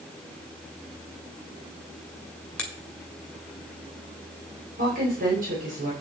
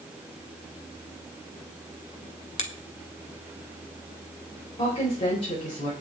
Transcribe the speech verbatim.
Hawkins then took his work